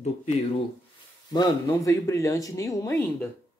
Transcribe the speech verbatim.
do peru. Mano, não veio brilhante nenhuma ainda.